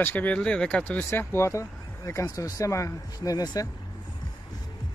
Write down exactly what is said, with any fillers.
berildi rekonstruksiya bo'lyapti. Rekonstruksiya mana shunday narsa.